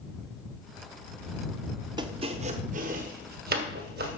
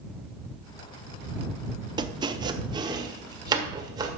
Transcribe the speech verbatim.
(no speech)